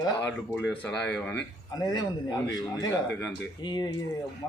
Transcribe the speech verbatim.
Order police రాయమని అనేది ఉంది అంతే.